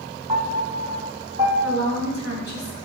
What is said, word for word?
A long time just